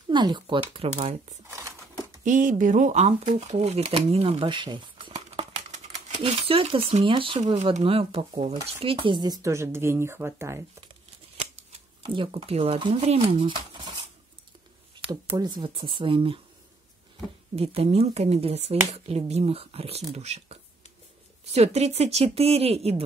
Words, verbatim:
Она легко открывается. И беру ампулку витамина бэ шесть. И все это смешиваю в одной упаковочке. Видите, здесь тоже две не хватает. Я купила одновременно, чтобы пользоваться своими витаминками для своих любимых орхидушек. Все, тридцать четыре и два.